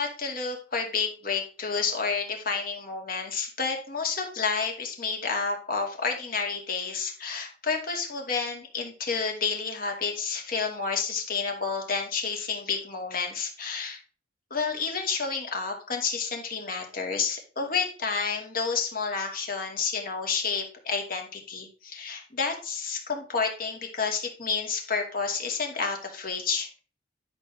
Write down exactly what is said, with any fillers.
Not to look for big breakthroughs or defining moments, but most of life is made up of ordinary days. Purpose woven into daily habits feel more sustainable than chasing big moments. Well, even showing up consistently matters. Over time, those small actions, you know, shape identity. That's comforting because it means purpose isn't out of reach.